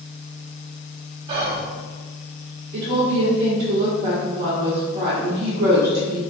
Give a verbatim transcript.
It will be a thing to look back upon with pride when he grows to be